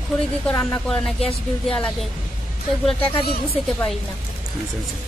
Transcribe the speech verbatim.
খড়ি দিয়ে রান্না করে না, গ্যাস বিল দেওয়া লাগে, সেগুলো টাকা দিয়ে গুছাইতে পারি না।